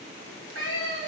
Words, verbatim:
(no speech)